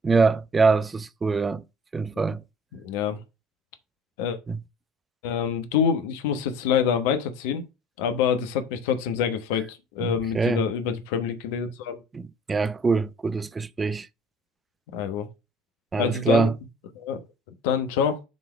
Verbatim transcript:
Ja, ja, das ist cool, ja, auf jeden Fall. Ja. Äh, ähm, du, ich muss jetzt leider weiterziehen, aber das hat mich trotzdem sehr gefreut, äh, mit dir Okay. da über die Premier League geredet zu haben. Ja, cool. Gutes Gespräch. Also, Alles also klar. dann, äh, dann ciao.